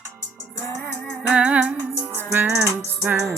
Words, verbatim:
Thanks, thanks, thanks.